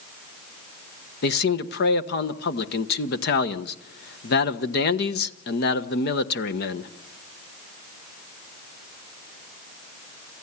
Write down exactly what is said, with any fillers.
They seemed to prey upon the public in two battalions, that of the dandies and that of the military men.